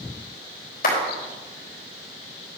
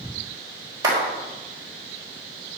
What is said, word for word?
(no speech)